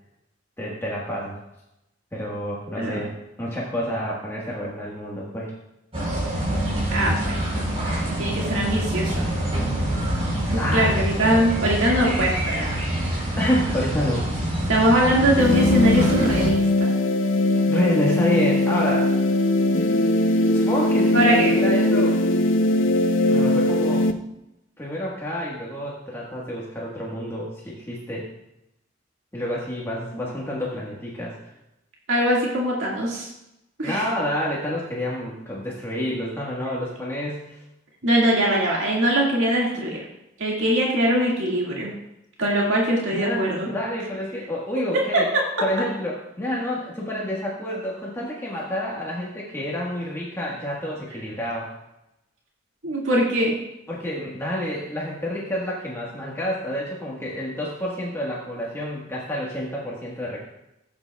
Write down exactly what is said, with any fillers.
te, te la paso. Pero no sé, mucha cosa a ponerse bueno en el mundo, pues. Ah, tiene que ser ambicioso. Claro, que ahorita, ahorita no puedo esperar. Ahorita no. Estamos hablando de un escenario surrealista. Bueno, está bien. Ahora, supongo que para que está dentro. Pero fue como primero acá y luego tratas de buscar otro mundo si existe. Y luego así vas, vas juntando planeticas. Algo así como Thanos. No, dale, Thanos quería destruirlos. No, no, no, los pones. No, no, ya va, ya va. Él no lo quería destruir. Él quería crear un equilibrio. Con lo cual yo estoy de acuerdo. Dale, pero es que, uy, ok, por ejemplo, no, no, súper en desacuerdo. Con tal de que matara a la gente que era muy rica, ya todo se equilibraba. ¿Por qué? Porque, dale, la gente rica es la que más mal gasta. De hecho, como que el dos por ciento de la población gasta el ochenta por ciento de recursos.